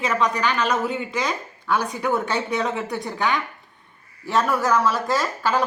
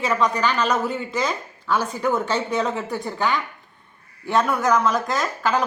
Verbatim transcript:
கீரை பார்த்தீங்கன்னா நல்லா உருவிட்டு அலசிட்டு ஒரு கைப்பிடி அளவுக்கு எடுத்து வச்சுருக்கேன். இரநூறு கிராம் அளவுக்கு கடலை